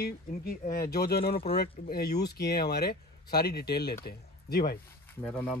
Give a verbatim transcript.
इनकी जो जो इन्होंने प्रोडक्ट यूज़ किए हैं हमारे, सारी डिटेल लेते हैं। जी भाई। मेरा नाम